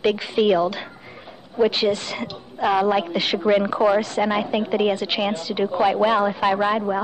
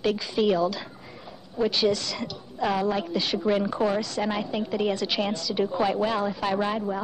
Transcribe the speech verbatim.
big field, which is uh, like the Chagrin course, and I think that he has a chance to do quite well if I ride well.